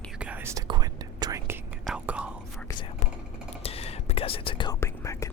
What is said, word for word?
you guys to quit drinking alcohol, for example, because it's a coping mechanism.